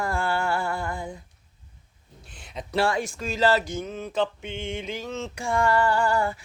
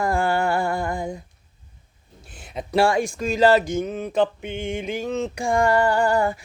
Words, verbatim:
At nais ko'y laging kapiling ka.